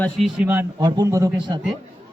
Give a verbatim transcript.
শ্রীমান অর্পণ বোধকের সাথে